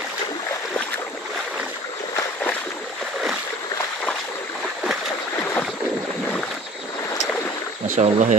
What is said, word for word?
Masya Allah ya.